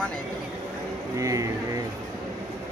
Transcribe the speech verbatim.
Mana itu? Nih.